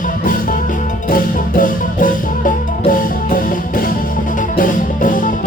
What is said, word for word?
(no speech)